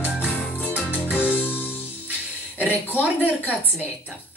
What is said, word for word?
Rekorderka cveta.